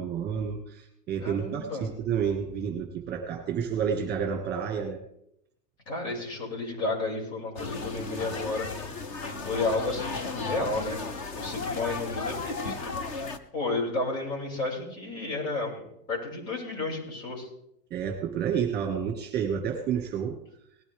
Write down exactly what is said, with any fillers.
Mano, eh, tem muito Caramba. artista também vindo aqui pra cá. Teve o show da Lady Gaga na praia, né? Cara, esse show da Lady Gaga aí foi uma coisa que eu lembrei agora. Foi algo assim surreal, né? Você que mora no Rio deve ter visto. Pô, eu tava lendo uma mensagem que era perto de dois milhões de pessoas. É, foi por aí, tava muito cheio. Eu até fui no show.